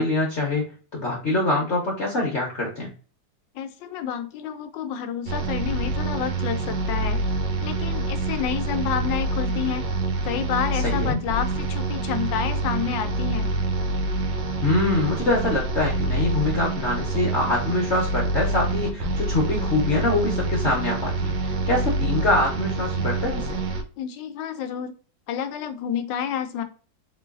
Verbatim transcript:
लेना चाहे, तो बाकी लोग आमतौर पर कैसा रिएक्ट करते हैं? ऐसे में बाकी लोगों को भरोसा करने में थोड़ा वक्त लग सकता है, लेकिन इससे नई संभावनाएं खुलती हैं। कई बार ऐसा सही है। बदलाव से छुपी क्षमताएं सामने आती हैं। हम्म, मुझे तो ऐसा लगता है कि नई भूमिका अपनाने से आत्मविश्वास बढ़ता है, साथ ही जो छुपी खूबियां ना वो भी सबके सामने आ पाती है। क्या ऐसे टीम का आत्मविश्वास बढ़ता है इससे? जी हाँ, जरूर। अलग-अलग भूमिकाएं आजमा